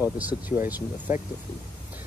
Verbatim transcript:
the situation effectively.